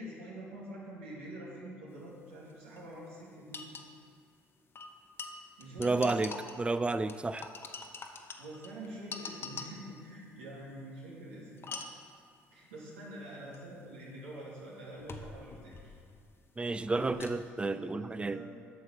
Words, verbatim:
اسمه ايه ده؟ محمد فؤاد كان بي- بيضرب فيه مخدرات ومش عارف ايه وسحبه معاه في السجن فلوس. مش هو برافو ده؟ عليك، برافو عليك، صح. هو استنى مش فاكر اسمه. يعني مش فاكر اسمه. بس استنى، لا انا استنى خليني ندور على السؤال ده الاول عشان احاول افتكر. ماشي، جرب كده ت- تقول حاجات.